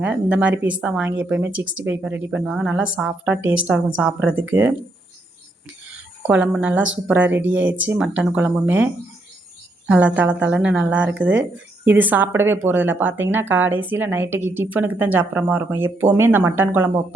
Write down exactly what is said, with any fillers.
இந்த மாதிரி பீஸ் தான் வாங்கி எப்போயுமே சிக்ஸ்டி ஃபைவ் ரெடி பண்ணுவாங்க. நல்லா சாஃப்டாக டேஸ்ட்டாக இருக்கும் சாப்பிட்றதுக்கு. குழம்பு நல்லா சூப்பராக ரெடி ஆயிடுச்சு. மட்டன் குழம்புமே நல்லா தலை தலைன்னு நல்லா இருக்குது. இது சாப்பிடவே போகிறதில்ல. பார்த்தீங்கன்னா கடைசியில் நைட்டுக்கு டிஃபனுக்கு தான் சாப்பிட்ற மாதிரி இருக்கும். எப்போவுமே இந்த மட்டன் குழம்பு